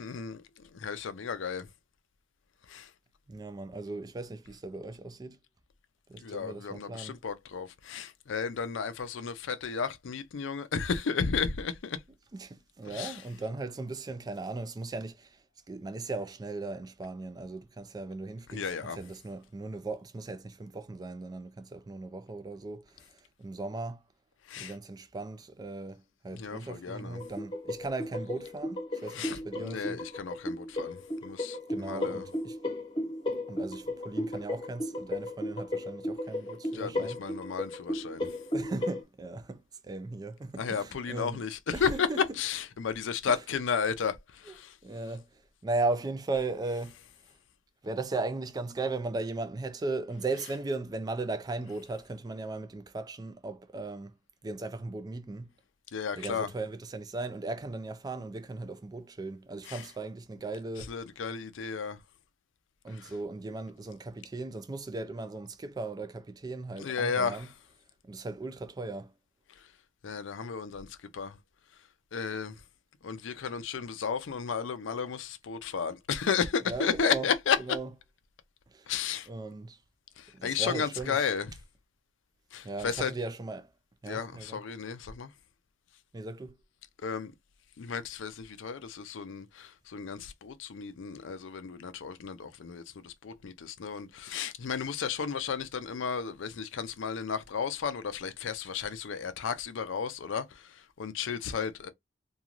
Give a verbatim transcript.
Ja, ist ja mega geil. Ja, Mann, also ich weiß nicht, wie es da bei euch aussieht. Ich ja, wir, wir haben da bestimmt Bock drauf. Ey, und dann einfach so eine fette Yacht mieten, Junge. Ja, und dann halt so ein bisschen, keine Ahnung, es muss ja nicht, es, man ist ja auch schnell da in Spanien, also du kannst ja, wenn du hinfliegst, ja, ja. Kannst ja das nur, nur eine Woche, es muss ja jetzt nicht fünf Wochen sein, sondern du kannst ja auch nur eine Woche oder so im Sommer ganz entspannt äh, halt ja, voll gerne. Dann, ich kann halt kein Boot fahren, ich weiß nicht, was bei dir Nee, ist. Ich kann auch kein Boot fahren. Du musst genau, mal, und ich, und also ich, Pauline kann ja auch keins, und deine Freundin hat wahrscheinlich auch keinen Bootsführerschein. Ja, nicht mal einen normalen Führerschein. Ja, same hier. Ach ja, Pauline ja. auch nicht. Immer diese Stadtkinder, Alter. Ja, naja, auf jeden Fall äh, wäre das ja eigentlich ganz geil, wenn man da jemanden hätte. Und selbst wenn wir, wenn Malle da kein Boot hat, könnte man ja mal mit ihm quatschen, ob ähm, wir uns einfach ein Boot mieten. Ja, ja, klar. So teuer wird das ja nicht sein. Und er kann dann ja fahren und wir können halt auf dem Boot chillen. Also ich fand, es war eigentlich eine geile... Das ist eine geile Idee, ja. Und so, und jemand, so ein Kapitän, sonst musst du dir halt immer so einen Skipper oder Kapitän halt ja, anhören. Ja. Und das ist halt ultra teuer. Ja, da haben wir unseren Skipper. Äh, und wir können uns schön besaufen und Malle, Malle muss das Boot fahren. Ja, genau, genau. Und eigentlich schon ganz schön. Geil. Ja, ich weiß halt, ja schon mal... Ja, ja sorry, nee, sag mal. Nee, sag du. Ähm, ich meinte, ich weiß nicht, wie teuer das ist, so ein, so ein ganzes Boot zu mieten. Also wenn du natürlich auch, wenn du jetzt nur das Boot mietest, ne? Und ich meine, du musst ja schon wahrscheinlich dann immer, weiß nicht, kannst mal eine Nacht rausfahren oder vielleicht fährst du wahrscheinlich sogar eher tagsüber raus, oder? Und chillst halt